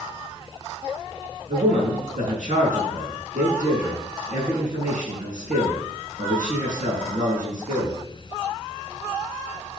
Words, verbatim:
The woman that had charge of her gave Deirdre every information and skill of which she herself had knowledge and skill.